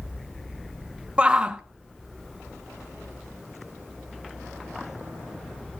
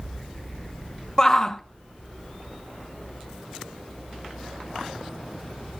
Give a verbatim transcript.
Fuck!